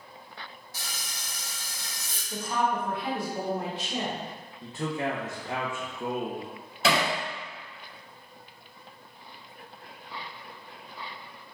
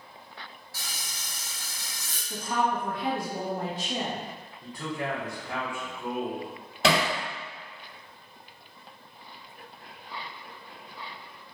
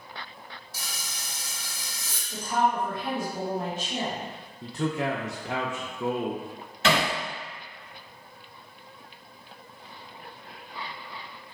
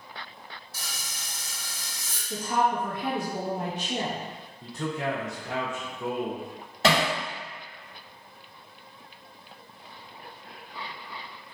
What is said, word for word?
The top of her head is below my chin. He took out his pouch of gold.